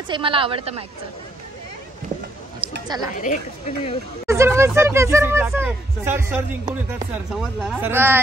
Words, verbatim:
ते मला आवडतं मॅकचं. चला सर सर जिंकून येतात सर, समजला ना.